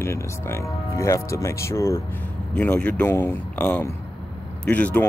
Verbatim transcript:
in this thing. You have to make sure, you know, you're doing, um, you're just doing